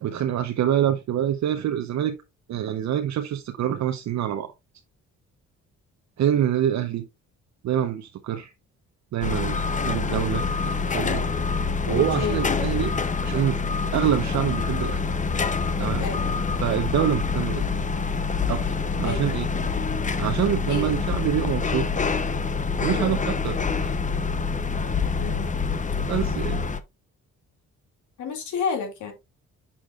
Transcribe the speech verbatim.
ويتخانق مع شيكابالا، وشيكابالا يسافر الزمالك. يعني الزمالك ما شافش استقرار خمس سنين على بعض، حين ان النادي الاهلي دايما مستقر، دايما في الدولة. وهو عشان النادي الاهلي، عشان اغلب الشعب بيحب الاهلي، تمام؟ فالدولة مهتمة بيه اكتر. عشان ايه؟ عشان لما الشعب يبقى مبسوط مش هنخسر. بس يعني همشيها لك يعني.